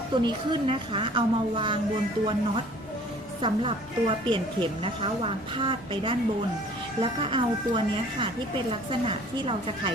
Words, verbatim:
ตัวนี้ขึ้นนะคะเอามาวางบนตัวน็อตสำหรับตัวเปลี่ยนเข็มนะคะวางพาดไปด้านบนแล้วก็เอาตัวนี้ค่ะที่เป็นลักษณะที่เราจะไข